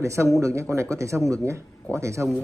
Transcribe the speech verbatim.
để xông cũng được nhé, con này có thể xông được nhé, có thể xông nhé.